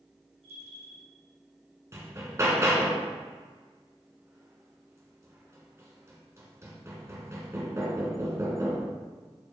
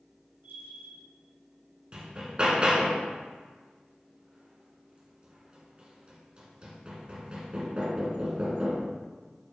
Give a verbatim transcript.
(no speech)